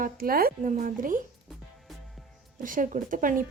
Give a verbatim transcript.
கிளாத்தில் இந்த மாதிரி ப்ரெஷர் கொடுத்து பண்ணி